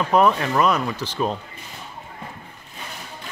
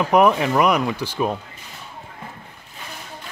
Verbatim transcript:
Grandpa and Ron went to school.